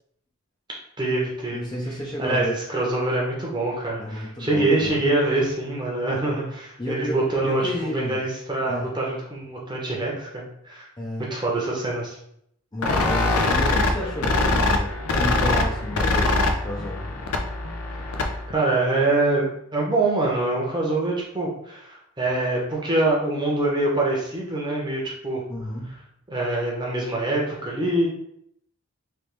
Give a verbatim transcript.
Teve, teve. Não sei se você chegou a Aliás, ver. esse crossover é muito bom, cara. É muito bom, Cheguei, cara. cheguei a ver sim, mano. E eu, e Eles eu, e botando eu o Tipo Ben vi. dez pra lutar junto com o Mutante Rex, cara. É, Muito foda essas cenas. muito bom. E o que que você achou desse filme? Filme atual, assim, do, desse crossover? Cara, é, é bom, mano. É um crossover, tipo. É, porque a- o mundo é meio parecido, né? Meio tipo, Uhum. é, na mesma época ali.